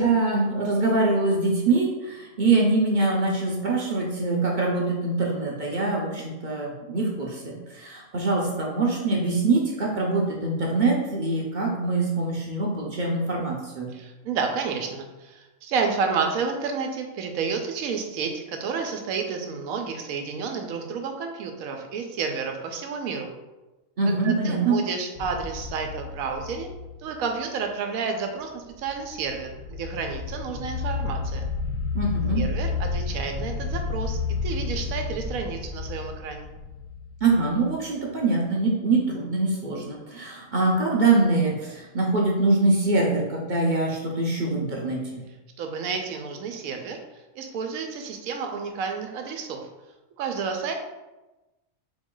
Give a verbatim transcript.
Я разговаривала с детьми, и они меня начали спрашивать, э, как работает интернет, а я, в общем-то, не в курсе. Пожалуйста, можешь мне объяснить, как работает интернет и как мы с помощью него получаем информацию? Да, конечно. Вся информация в интернете передается через сеть, которая состоит из многих соединенных друг с другом компьютеров и серверов по всему миру. Когда Мгм, ты понятно. вводишь адрес сайта в браузере, твой компьютер отправляет запрос на специальный сервер, где хранится нужная информация. Мгм. Сервер отвечает на этот запрос, и ты видишь сайт или страницу на своем экране. Ага, ну, в общем-то, понятно, не, не трудно, не сложно. А как данные находят нужный сервер, когда я что-то ищу в интернете? Чтобы найти нужный сервер, используется система уникальных адресов. У каждого сайта